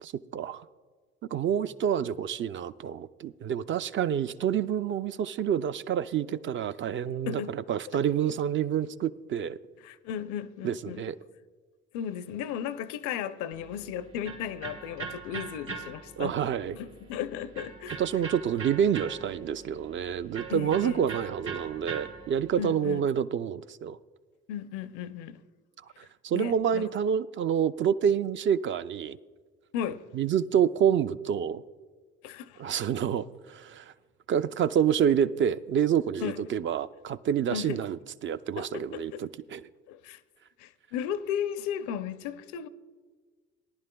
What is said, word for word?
そっか。なんかもう一味欲しいなとは思っていて。でも確かに一人分のお味噌汁を出汁から引いてたら大変だから、やっぱり二人分、三人分作ってうんうんうんですうん。ね。そうですね。でもなんか機会あったら煮干しやってみたいなと今ちょっとうずうずしました。はい。私もちょっとリベンジはしたいんですけどね。絶対まずくはないはずなので、やり方の問題だと思うんですよ。うんうんうんそれも前にたの、あの、プロテインシェーカーに、水と昆布と、その、か、かつお節を入れて、冷蔵庫に入れとけば、勝手に出汁になるっつってやってましたけどね、一時。プロテインシェーカーめちゃくちゃ